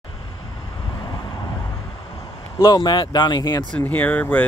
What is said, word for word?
Hello, Matt. Donnie Hanson here with